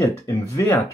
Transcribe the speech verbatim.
im Wert